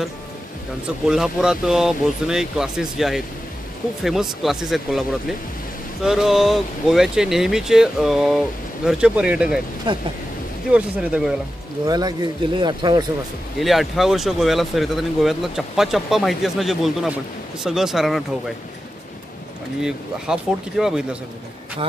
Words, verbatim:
त्यांचं कोल्हापुरात भोजने क्लासेस जे आहेत खूप फेमस क्लासेस आहेत कोल्हापुरातले. तर गोव्याचे नेहमीचे घरचे पर्यटक आहेत. किती वर्ष सर येतं गोव्याला? गोव्याला गेले अठरा वर्षापासून गेले अठरा वर्ष गोव्याला सर येतात आणि गोव्यातला चप्पा चप्पा माहिती असणं जे बोलतो ना आपण ते सगळं सरांना ठाऊक आहे. आणि हा फोर्ट किती वेळा बघितला सर?